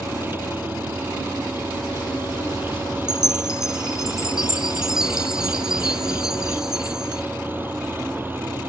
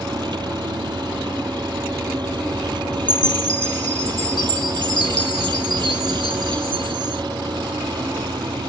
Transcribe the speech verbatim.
(no speech)